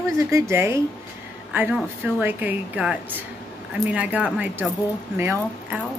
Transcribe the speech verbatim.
It was a good day. I don't feel like I got, I mean, I got my double mail out.